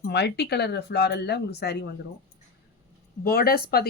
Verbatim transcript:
Multi colour ஃப்ளாரலில் உங்களுக்கு சாரீ வந்துடும். Borders பார்த்தீங்கன்னா